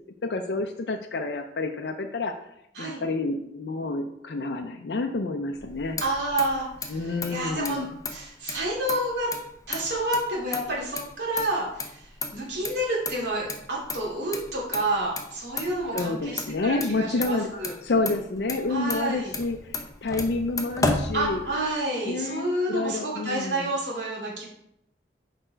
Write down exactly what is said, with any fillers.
だからそういう人たちからやっぱり比べたら、やっぱりもうかなわないなと思いましたね。ああ、いやでも才能が多少あってもやっぱりそこから抜きんでるっていうのはあと運とかそういうのも関係してくる気がします。そうですね。運もあるし、タイミングもあるし、あ、はい、そういうのもすごく大事な要素のような気